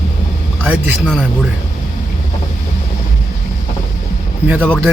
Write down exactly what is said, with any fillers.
काहीच दिसणार नाही पुढे. मी आता फक्त